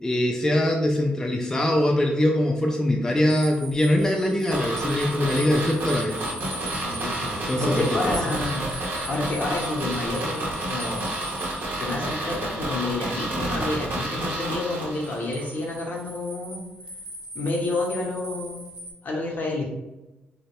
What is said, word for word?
eh, se ha descentralizado o ha perdido como fuerza unitaria, como que ya no es la, la Liga Árabe, sino que es como la Liga de Ejército Árabe. Entonces ha perdido fuerza. Ahora que ahora como el mayor se me hacen cerca como los iraquíes, como los iraquíes que entendido como que todavía le siguen agarrando como medio odio a los a los israelíes.